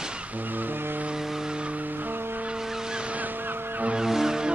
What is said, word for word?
(no speech)